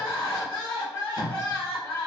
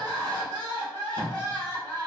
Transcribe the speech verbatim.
(no speech)